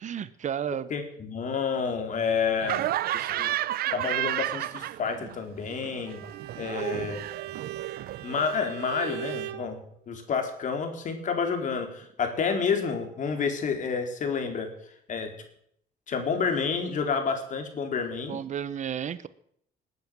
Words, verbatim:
Caramba. Pokémon, é, tava jogando bastante Street Fighter também, é, Ma- é, Mario, né? Bom, os classicão eu sempre acaba jogando. Até mesmo, vamos ver se você lembra, é, tipo, tinha Bomberman, jogava bastante Bomberman. Bomberman,